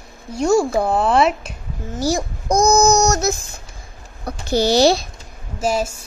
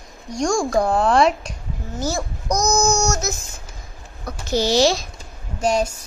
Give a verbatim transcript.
You got new. Oh, this. Okay. There's